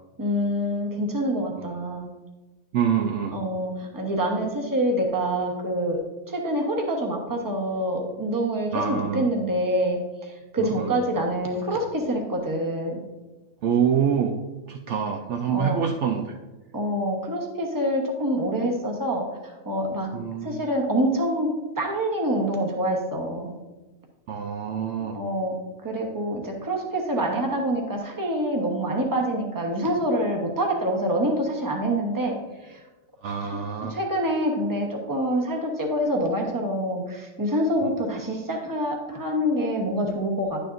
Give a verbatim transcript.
음, 괜찮은 것 같다. 음, 음, 어, 아니, 나는 사실 내가 그, 최근에 허리가 좀 아파서 운동을 계속 아, 못했는데, 그 음, 전까지 음. 나는 크로스핏을 했거든. 오, 좋다. 나도 한번 해보고 어, 싶었는데. 어, 크로스핏을 조금 오래 했어서, 어, 막, 음, 사실은 엄청 땀 흘리는 운동을 좋아했어. 아, 어, 그리고 이제 크로스핏을 많이 하다 보니까 살이 너무 많이 빠지니까 유산소를 못 하겠더라고. 그래서 러닝도 사실 안 했는데, 아, 최근에 근데 조금 살도 찌고 해서 너 말처럼 유산소부터 다시 시작하는 게 뭔가 좋을 것 같아.